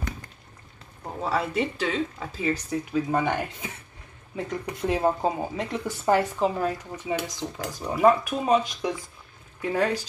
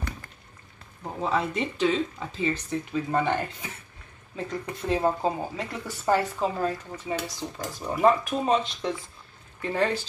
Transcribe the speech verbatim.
But what I did do, I pierced it with my knife. Make a little flavor come out. Make a little spice come right out in the soup as well. Not too much because, you know, it's